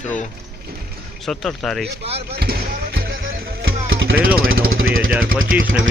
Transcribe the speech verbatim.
સત્તર તારીખ પહેલો મહિનો બે હજાર પચીસ ને